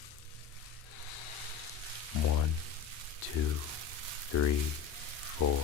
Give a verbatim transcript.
One, two, three, four.